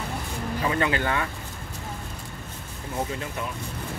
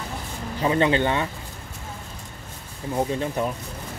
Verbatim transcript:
không có nhông thì lá. Em hộp đường trong tổ.